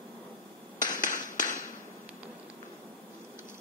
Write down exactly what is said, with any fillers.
(no speech)